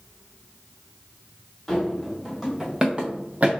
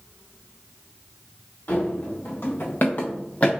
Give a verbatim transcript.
(no speech)